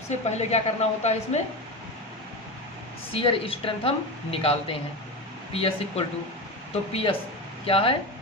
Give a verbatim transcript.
सबसे पहले क्या करना होता है, इसमें शियर स्ट्रेंथ हम निकालते हैं। पी एस इक्वल टू, तो पी एस क्या है,